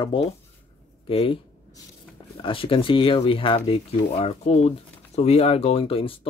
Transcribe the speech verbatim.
Okay, as you can see here, we have the Q R code. So we are going to install